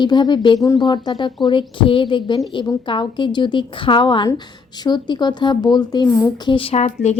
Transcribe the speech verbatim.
এইভাবে বেগুন ভর্তাটা করে খেয়ে দেখবেন এবং কাউকে যদি খাওয়ান, সত্যি কথা বলতে মুখে স্বাদ লেগে